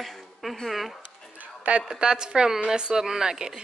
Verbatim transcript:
Mm-hmm. That, that's from this little nugget.